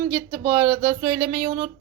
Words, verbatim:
Gitti bu arada. Söylemeyi unuttum.